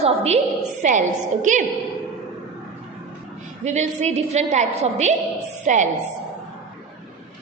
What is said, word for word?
of the cells. Okay, we will see different types of the cells.